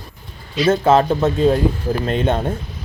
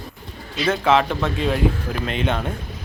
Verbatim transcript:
ഇത് കാട്ടുപക്കി വഴി ഒരു മെയിലാണ്.